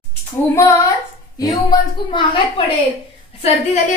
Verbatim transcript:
Women's ही women's खूप महागात पडेल. सर्दी झाली